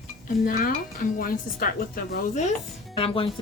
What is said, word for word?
And now I'm going to start with the roses. And I'm going to